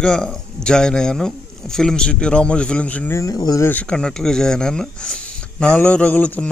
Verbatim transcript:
గా జాయిన్ అయ్యాను. Film city Ramoji film సిటీని వదిలేసి కండక్టర్గా జాయిన్ అయ్యాను. నాలో రగులుతున్న